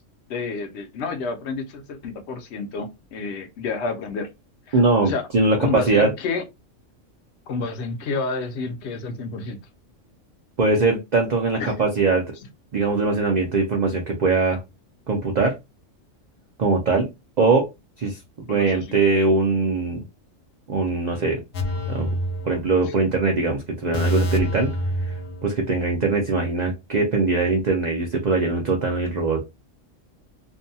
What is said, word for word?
De, de- no, ya aprendiste el setenta por ciento, eh, ya deja de aprender. O No, sea, tiene la ¿con base en capacidad. qué, con base en qué va a decir que es el cien por ciento? Puede ser tanto en la capacidad, digamos, de almacenamiento de información que pueda computar como tal, o si es Eso sí. mediante un, un, no sé, um, por ejemplo, por internet, digamos, que tuvieran algo satelital, pues que tenga internet. Se imagina que dependía del internet y esté por allá en un sótano y el robot.